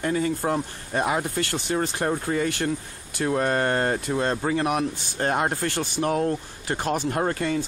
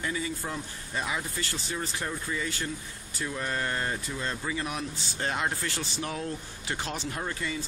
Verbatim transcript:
Anything from uh, artificial cirrus cloud creation to uh, to uh, bringing on uh, artificial snow to causing hurricanes.